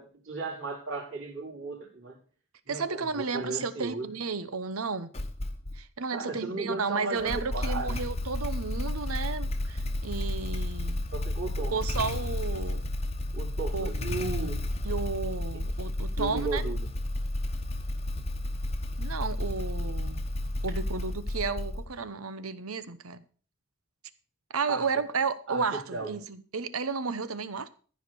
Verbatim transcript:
entusiasmado para querer ver o outro, mas Você não sabe que eu não me lembro se eu desconvenceu. terminei ou não? Eu não lembro se eu Cara, se eu não me terminei ou engano, não, só mas mais eu uma lembro que temporada. morreu todo mundo, né? E Só ficou o ficou Tom. só o, O Tom o, e o, e o, o, o e o Tom, né? Bigodudo. Não, o, o Bicudo, que é o. Qual que era o nome dele mesmo, cara? Ah, o, era, Arthur. o- é o o Arthur Arthur, Selby. isso. Ele, ele não morreu também, o Arthur?